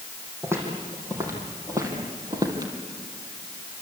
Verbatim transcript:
(no speech)